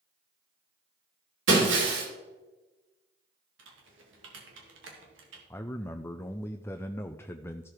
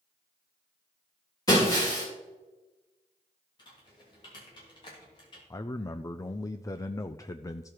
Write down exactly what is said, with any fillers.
I remembered only that a note had been